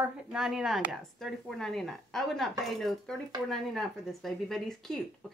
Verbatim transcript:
ninety-nine, guys. thirty-four ninety-nine. I would not pay no thirty-four ninety-nine for this baby, but he's cute. Okay.